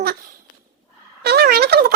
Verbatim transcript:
நல்லா